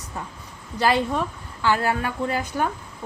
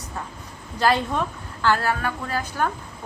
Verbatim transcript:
অবস্থা। যাই হোক, আর রান্না করে আসলাম।